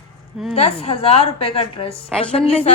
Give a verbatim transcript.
दस हजार रुपए का ड्रेस, फैशन में